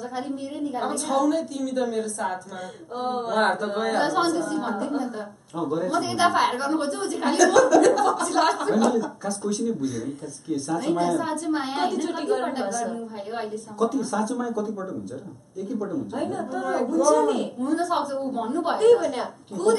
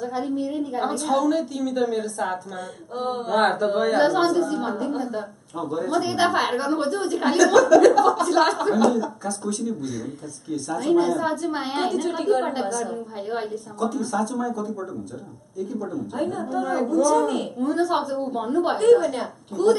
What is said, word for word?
खाली मेरै निकाल्नु छौ नै तिमी त मेरो साथमा उहाँहरु त गयो ल सन्देशी भन्दिन न त अ गरे म त यता फायर गर्नु खोज्छु उजी खाली म पछि लाग्छ मैले खास क्वेशन नै बुझेन नि खास के साँचो माया साँचो माया कति चोटी गर्नु भयो अहिले सम्म कति साँचो माया कति पटक हुन्छ र एकै पटक हुन्छ हैन तर हुन्छ नि हुन सक्छ उ भन्नु भयो त्यही भने